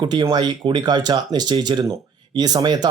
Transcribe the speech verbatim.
കുട്ടിയുമായി കൂടിക്കാഴ്ച നിശ്ചയിച്ചിരുന്നു. ഈ സമയത്ത്